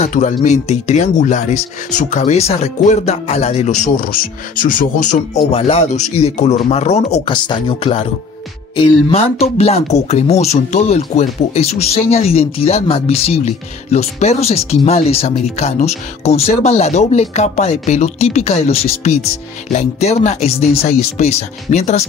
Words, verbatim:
naturalmente y triangulares, su cabeza recuerda a la de los zorros. Sus ojos son ovalados y de color marrón o castaño claro. El manto blanco o cremoso en todo el cuerpo es su seña de identidad más visible. Los perros esquimales americanos conservan la doble capa de pelo típica de los Spitz. La interna es densa y espesa, mientras